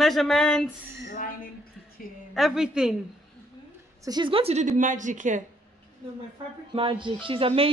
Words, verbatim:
measurements, lining, kitchen, everything. Mm-hmm. So she's going to do the magic here. No, my fabric magic. She's amazing.